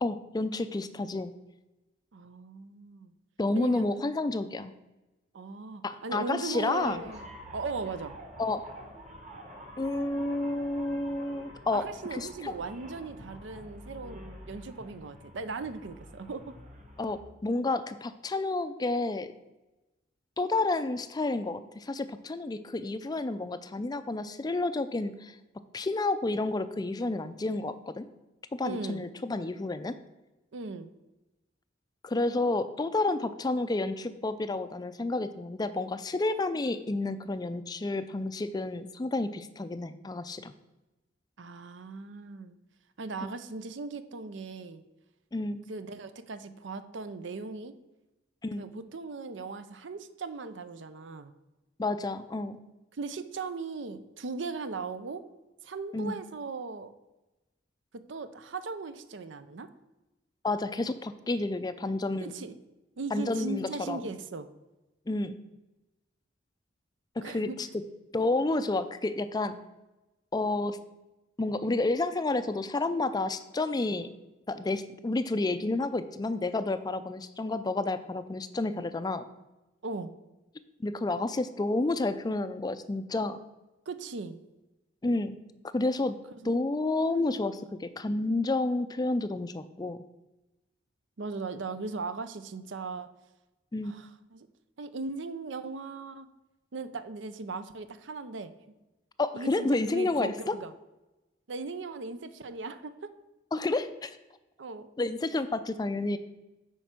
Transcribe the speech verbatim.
어, 연출 비슷하지? 아, 너무너무 왜냐면, 환상적이야. 아, 아, 아니, 아가씨랑, 오징어를, 어, 어, 맞아. 어, 음, 어, 아가씨는 솔직히 비슷한, 완전히 다른 새로운 연출법인 것 같아. 나, 나는 그렇게 느꼈어. 어, 뭔가 그 박찬욱의 또 다른 스타일인 것 같아. 사실 박찬욱이 그 이후에는 뭔가 잔인하거나 스릴러적인 막 피 나오고 이런 거를 그 이후에는 안 찍은 것 같거든? 초반 이천 년대 응, 초반 이후에는. 응, 그래서 또 다른 박찬욱의 연출법이라고 나는 생각이 드는데 뭔가 스릴감이 있는 그런 연출 방식은 상당히 비슷하긴 해, 아가씨랑. 아, 아니, 나 응, 아가씨 진짜 신기했던 게, 응, 그 내가 여태까지 보았던 내용이, 그 응, 보통은 영화에서 한 시점만 다루잖아. 맞아, 어, 근데 시점이 두 개가 나오고, 응, 삼 부에서 그 또 하정우의 시점이 나왔나? 맞아. 계속 바뀌지, 그게 반전, 그치? 이게 반전인 진짜 것처럼. 신기했어. 응. 그게 진짜 너무 좋아. 그게 약간, 어, 뭔가 우리가 일상생활에서도 사람마다 시점이, 그러니까 내, 우리 둘이 얘기는 하고 있지만 내가 널 바라보는 시점과 너가 날 바라보는 시점이 다르잖아. 어, 근데 그걸 아가씨에서 너무 잘 표현하는 거야, 진짜. 그치? 응. 그래서 그래서, 너무 좋았어, 그게. 감정 표현도 너무 좋았고. 맞아. 나, 나 그래서 아가씨 진짜, 응. 하, 아니, 인생 영화는 딱, 내 지금 마음속에 딱 하나인데, 어, 이게 그래? 너 진짜 인생 그게 영화 지금 있어? 그런가? 나 인생 영화는 인셉션이야. 아, 그래? 어. 나 인셉션 봤지, 당연히.